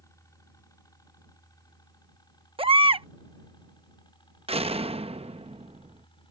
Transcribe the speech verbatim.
(no speech)